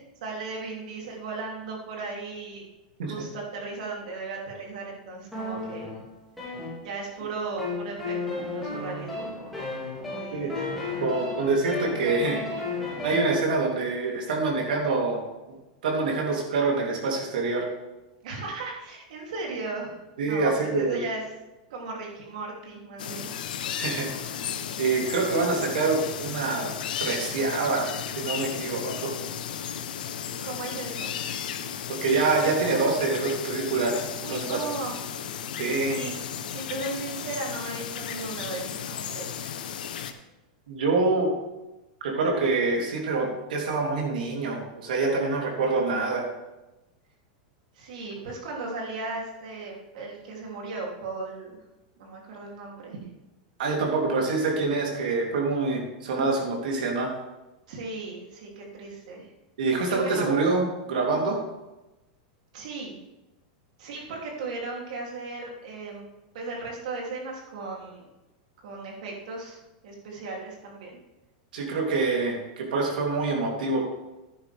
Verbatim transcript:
sale de Vin Diesel volando por ahí, justo aterriza donde debe aterrizar, entonces como que ya es puro, puro efecto, puro surrealismo. Como con decirte que hay una escena donde están manejando, están manejando su carro en el espacio exterior. ¿En serio? Sí, no, así pues eso de... ya es como Ricky Morty, más bien. Eh, creo que van a sacar una treceava, si no me equivoco. ¿Cómo es eso? Porque ya, ya tiene doce películas. Oh. Sí. Si te soy sincera, no he visto ninguna de esas. Yo recuerdo que sí, pero ya estaba muy niño. O sea, ya también no recuerdo nada. Sí, pues cuando salía este, el que se murió, Paul, no me acuerdo el nombre. Ah, yo tampoco, pero sí sé quién es, que fue muy sonada su noticia, ¿no? Sí, sí, qué triste. Y Y justamente se bueno, murió grabando. sí, sí, porque tuvieron que hacer em, pues el resto de escenas con, con efectos especiales también. Sí, creo que, que por eso fue muy emotivo.